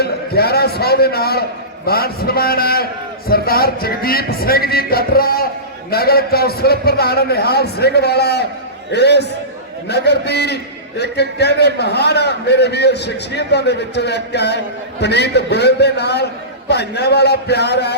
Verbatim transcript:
ਗਿਆਰਾਂ ਸੌ ਦੇ ਨਾਲ ਮਾਨ ਸਨਮਾਨ ਹੈ ਸਰਦਾਰ ਜਗਦੀਪ ਸਿੰਘ ਜੀ ਕਟਰਾ ਨਗਰ ਕੌਂਸਲ ਪ੍ਰਧਾਨ ਨਿਹਾਲ ਸਿੰਘ ਵਾਲਾ। ਇਸ ਨਗਰ ਦੀ ਇੱਕ ਕਹਿੰਦੇ ਮਹਾਨ ਮੇਰੇ ਵੀਰ ਸ਼ਖਸੀਅਤਾਂ ਦੇ ਵਿੱਚੋਂ ਇੱਕ ਹੈ ਪਨੀਤ ਗੋਇਲ ਦੇ ਨਾਲ ਭਾਈਆਂ ਵਾਲਾ ਪਿਆਰ ਹੈ।